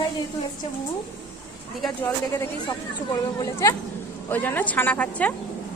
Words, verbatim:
যেহেতু এসছে বুবু, দীঘা জল দেখে দেখেই সব কিছু করবে বলেছে, ওই জন্য ছানা খাচ্ছে।